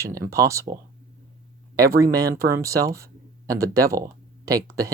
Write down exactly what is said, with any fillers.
impossible. Every man for himself, and the devil take the hint.